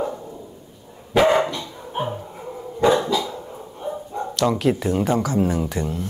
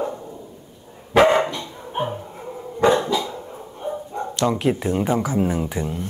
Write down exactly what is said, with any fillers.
ต้องคิดถึงต้องคำนึงถึง